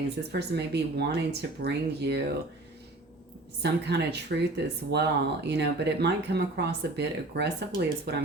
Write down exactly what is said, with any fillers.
This person may be wanting to bring you some kind of truth as well, you know, but it might come across a bit aggressively is what I'm